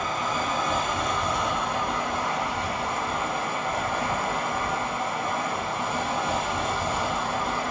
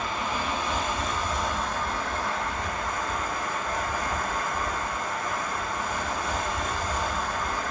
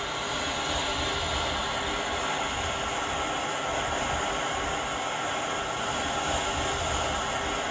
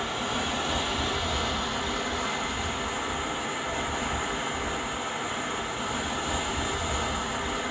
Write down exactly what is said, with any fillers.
(no speech)